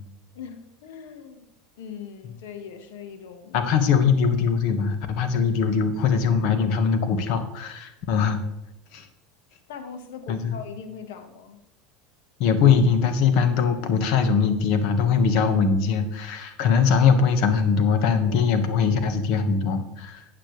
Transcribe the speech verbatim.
嗯，这也是一种，哪怕只有一丢丢，对吧？哪怕只有一丢丢，或者就买点他们的股票，嗯，大公司的股反正票一定会涨吗？也不一定，但是一般都不太容易跌吧，都会比较稳健，可能涨也不会涨很多，但跌也不会一下子跌很多。